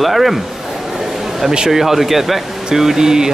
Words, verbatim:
Solarium. Let me show you how to get back to the